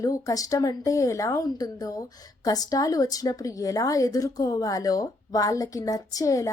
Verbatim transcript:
కష్టం అంటే ఎలా ఉంటుందో, కష్టాలు వచ్చినప్పుడు ఎలా ఎదుర్కోవాలో వాళ్ళకి నచ్చేలా